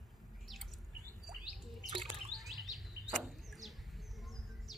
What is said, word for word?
(no speech)